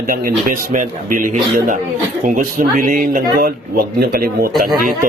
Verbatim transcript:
Ang investment, bilihin nyo na. Kung gusto nyo bilihin ng gold, huwag nyo kalimutan dito.